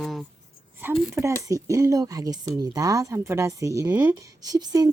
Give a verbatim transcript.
삼 플러스 일로 가겠습니다. 삼 플러스 일, 십 센티미터